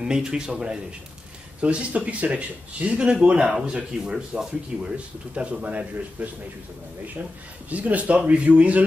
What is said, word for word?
matrix organization. So this is topic selection. She's going to go now with her keywords. There are three keywords, the two types of managers plus matrix organization. She's going to start reviewing the